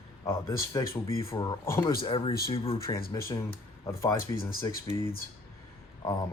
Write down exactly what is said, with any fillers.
Uh, this fix will be for almost every Subaru transmission of the five speeds and six speeds. Um,